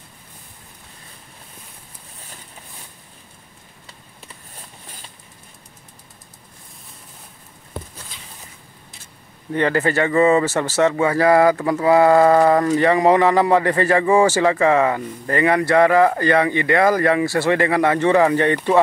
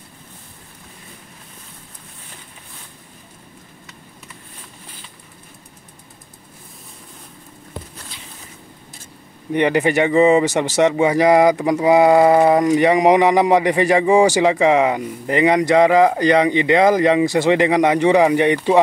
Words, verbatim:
Ini A D V jago besar-besar buahnya teman-teman. Yang mau nanam A D V jago silakan dengan jarak yang ideal yang sesuai dengan anjuran, yaitu